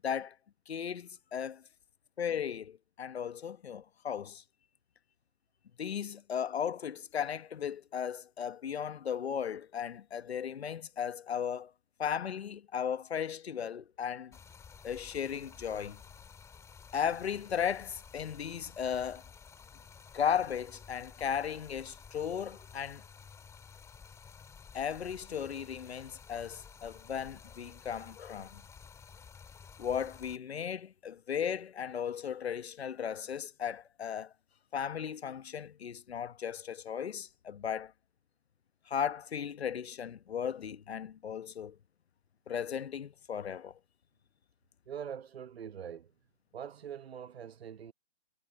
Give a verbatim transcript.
that creates a fair and also hu- house. These uh, outfits connect with us uh, beyond the world, and uh, they remains as our family, our festival, and uh, sharing joy. Every threads in these uh, garbage and carrying a store, and every story remains as uh, when we come from. What we made, wear, and also traditional dresses at a family function is not just a choice, but heartfelt tradition worthy and also presenting forever. You are absolutely right. What's even more fascinating